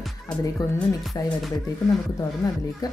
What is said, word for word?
അതിലേക്ക് ഒന്ന് മിക്സായി വരുമ്പോഴത്തേക്കും നമുക്ക് തുറന്ന് അതിലേക്ക്